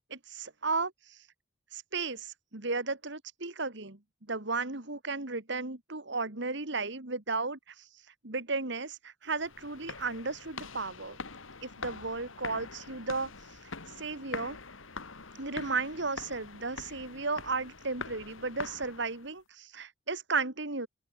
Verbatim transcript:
It's a space where the truth speak again. The one who can return to ordinary life without bitterness has a truly understood the power. If the world calls you the savior, remind yourself the savior are temporary, but the surviving is continuous.